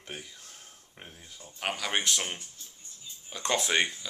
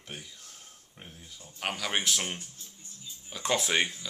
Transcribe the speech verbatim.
be, really. So I'm having some a coffee